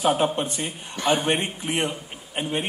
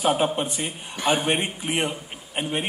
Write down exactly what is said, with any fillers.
startup per se are very clear and very